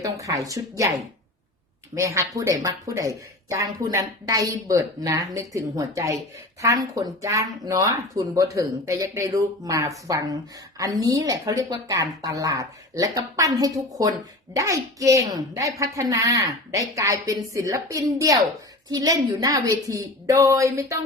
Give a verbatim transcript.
ต้องขายชุดใหญ่แม่ฮักผู้ใดมักผู้ใดจ้างผู้นั้นได้เบิดนะนึกถึงหัวใจทั้งคนจ้างเนาะทุนบ่ถึงแต่อยากได้รูปมาฟังอันนี้แหละเขาเรียกว่าการตลาดและก็ปั้นให้ทุกคนได้เก่งได้พัฒนาได้กลายเป็นศิลปินเดี่ยวที่เล่นอยู่หน้าเวทีโดยไม่ต้อง